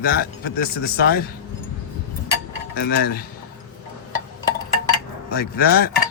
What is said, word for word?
that, put this to the side, and then like that,